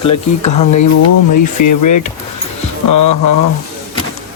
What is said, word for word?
Lucky कहाँ गई वो मेरी फेवरेट? हाँ हाँ